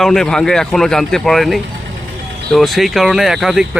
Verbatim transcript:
কারণে ভাঙে এখনও জানতে পারেনি। তো সেই কারণে একাধিক